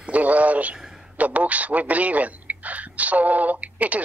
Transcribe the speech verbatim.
They were the books we believe in. So it is